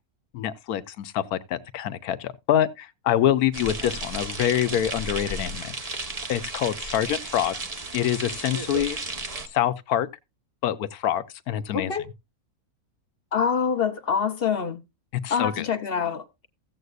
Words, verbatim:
Netflix and stuff like that to kinda catch up. But I will leave you with this one, a very, very underrated anime. It's called Sergeant Frog. It is essentially South Park, but with frogs, and it's Okay. amazing. Oh, that's awesome. It's I'll so have to good. check that out.